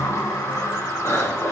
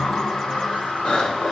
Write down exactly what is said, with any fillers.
(no speech)